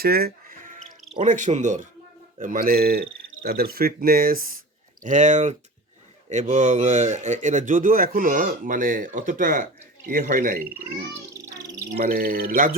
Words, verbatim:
অনেক সুন্দর, মানে তাদের ফিটনেস, হেলথ, এবং এরা যদিও এখনো মানে অতটা ইয়ে হয় নাই, মানে লাজুক